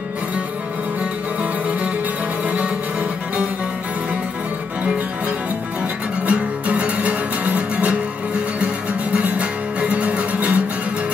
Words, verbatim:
(no speech)